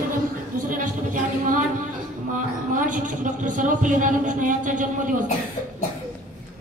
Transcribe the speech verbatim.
दुसरे राष्ट्रपती आणि महान महान शिक्षक डॉक्टर सर्वपल्ली राधाकृष्ण यांचा जन्मदिवस